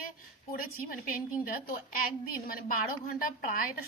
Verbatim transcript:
করেছি মানে পেন্টিংটা, তো একদিন মানে বারো ঘন্টা প্রায় এটা